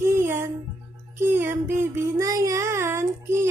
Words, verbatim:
Kian, kian bibi na yan, kian.